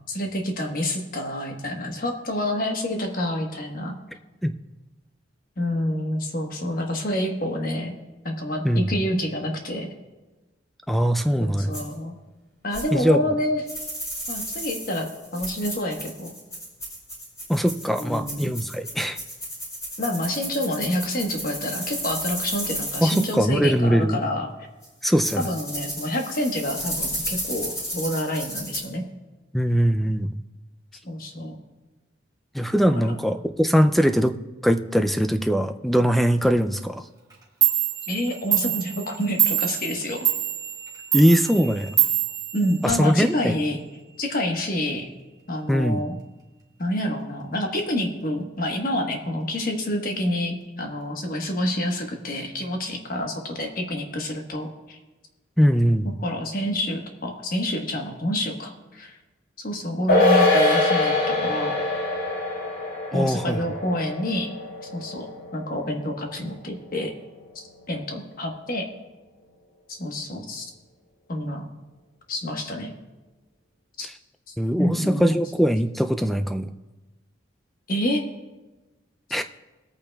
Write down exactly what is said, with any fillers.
連れてきたミスったな、みたいな。ちょっとまだ早すぎたか、みたいな。うん、そうそう。なんかそれ以降ね、なんかま、行くうん。勇気がなくて、ああ、そうそうそなんや。う。あ、でえ、もじゃあ、もうね、まあ次行ったら楽しめそうやけど、あ、そっか、うまあ、4ん。歳。まあまあ身長もね、ひゃくセンチ超えたら結構アトラクションってなんかあ、そ身長っか、乗れ制限があるかる乗れる。ら、そうっすよね。多分ね、そのひゃくセンチが多分結構ボーダーラインなんでしょうね。うんうんうん。そうそう。じゃあ、普段なんか、だから、お子さん連れてどっか行ったりするときは、どの辺行かれるんですか？えー、大阪で箱根とか好きですよ。ええ、そうなんや。うん。あ、あ、そのまあ近辺も。い、近いし、あうん。の、なんやろうな。なんかピクニック、まあ今はね、この季節的に、あの、すごい過ごしやすくて気持ちいいから外でピクニックすると。うんうん。だから先週とか、先週じゃあ今週か。そうそう、ゴールデンウィーク休みやったから、ああ、大阪はいはい。城公園に、そうそう、なんかお弁当各種持って行って、テント張って、そうそう、そんな、しましたね。うんうんう大阪城ん。公園行ったことないかも。え